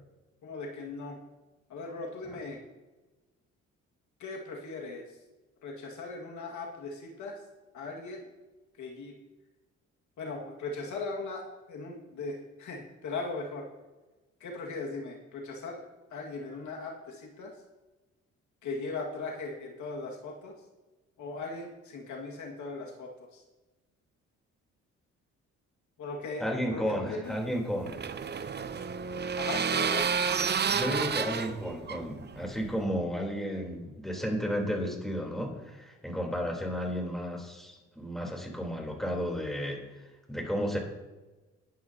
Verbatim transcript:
¿Cómo de que no? A ver, bro, tú dime, ¿qué prefieres? ¿Rechazar en una app de citas a alguien que... Bueno, rechazar a una... En un, de, te lo hago mejor. ¿Qué prefieres? Dime, ¿rechazar a alguien en una app de citas que lleva traje en todas las fotos o alguien sin camisa en todas las fotos? Bueno, okay, alguien con, alguien, alguien con. Yo digo que alguien con, con, así como alguien decentemente vestido, ¿no? En comparación a alguien más, más así como alocado de, de cómo se